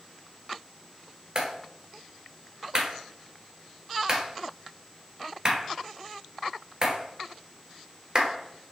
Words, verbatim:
(no speech)